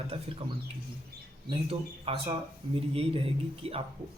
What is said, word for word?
आता है फिर कमेंट कीजिए, नहीं तो आशा मेरी यही रहेगी कि आपको